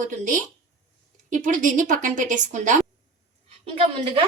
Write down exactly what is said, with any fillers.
అవుతుంది. ఇప్పుడు దీన్ని పక్కన పెట్టేసుకుందాం. ఇంకా ముందుగా